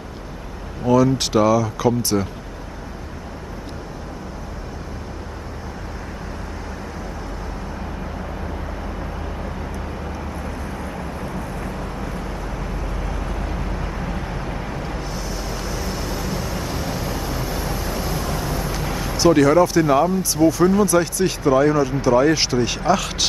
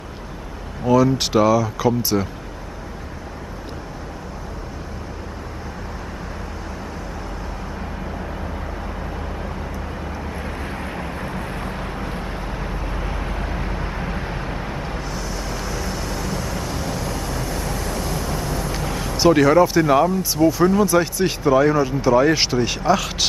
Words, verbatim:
Und da kommt sie. So, die hört auf den Namen zwei fünf sechs drei null drei acht.